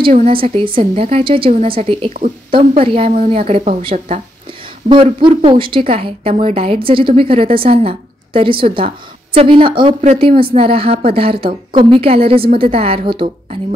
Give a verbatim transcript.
जेवणासाठी संध्याकाळच्या जेवणासाठी एक उत्तम पर्याय म्हणून याकडे पाहू शकता। भरपूर पौष्टिक आहे, त्यामुळे डाएट जरी तुम्ही करत असाल ना तरी सुद्धा चवीला अप्रतिम असणारा हा पदार्थ कमी कॅलरीजमध्ये तयार होतो आणि